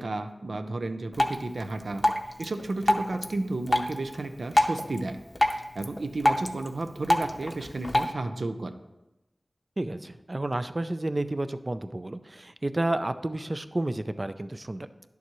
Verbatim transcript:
হাঁটা বা ধরেন যে প্রকৃতিতে হাঁটা, এসব ছোট ছোট কাজ কিন্তু মনকে বেশ খানিকটা স্বস্তি দেয় এবং ইতিবাচক মনোভাব ধরে রাখতে বেশ খানিকটা সাহায্যও করে। ঠিক আছে। এখন আশেপাশে যে নেতিবাচক মন্তব্যগুলো, এটা আত্মবিশ্বাস কমে যেতে পারে কিন্তু শুনলে।